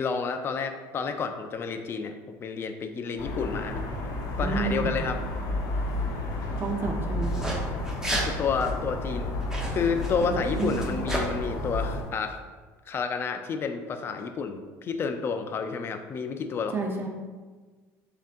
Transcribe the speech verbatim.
ลองแล้วตอนแรกตอนแรกก่อนผมจะมาเรียนจีนเนี่ยผมไปเรียนไปเรียนญี่ปุ่นมาปัญหาเดียวกันเลยครับท้องสับใช่ไหมคือตัวตัวจีนคือตัวภาษาญี่ปุ่นอ่ะมันมีมันมีตัวอ่าคาตาคานะที่เป็นภาษาญี่ปุ่นที่เติมตัวของเขาใช่ไหมครับมีไม่กี่ตัวหรอกใช่ใช่